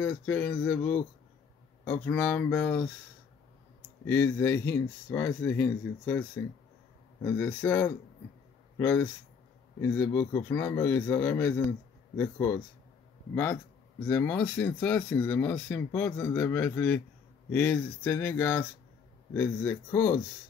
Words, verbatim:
in the book of Numbers is the hints, twice the hints, interesting. And the third place in the book of Numbers is the remez and the codes. But the most interesting, the most important definitely is telling us that the codes